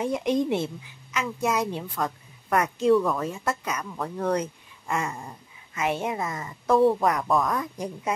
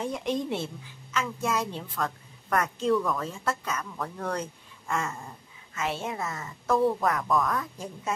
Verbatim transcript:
ý niệm ăn chay niệm Phật và kêu gọi tất cả mọi người à, hãy là tu và bỏ những cái